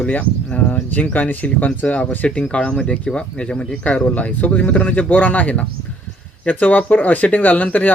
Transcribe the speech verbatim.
Zinc आणि सिलिकॉनचं setting काळामध्ये किंवा याच्यामध्ये काय रोल आहे. सोबत मित्रांनो जे बोरान आहे ना याचा वापर सेटिंग झाल्यानंतर